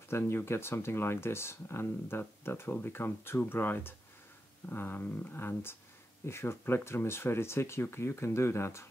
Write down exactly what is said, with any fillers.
then you get something like this, and that, that will become too bright. Um, and if your plectrum is very thick, you, you can do that.